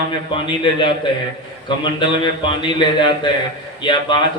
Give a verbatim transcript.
में पानी ले जाते हैं, कमंडल में पानी ले जाते हैं, या बाथ